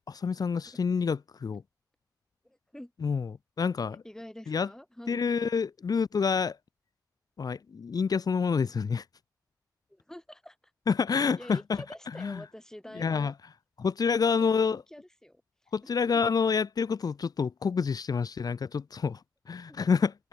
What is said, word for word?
あさみさんが心理学を、もう、なんか、意外ですやっか？てるルートが、まあ、陰キャそのものですよね。いや、陰キャでしたよ、私、だいぶ。いや、こちら側私、陰の、キャですよ。こちら側のやってることをちょっと酷似してまして、なんかちょっと